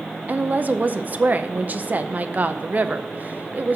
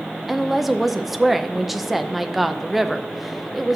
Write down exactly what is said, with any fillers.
And Eliza wasn't swearing when she said, "My God, the river." It was